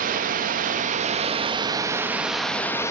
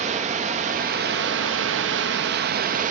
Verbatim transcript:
(no speech)